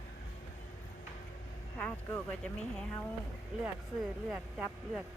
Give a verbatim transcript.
คาดโก้ก็จะมีให้เฮาเลือกซื้อเลือกจับเลือก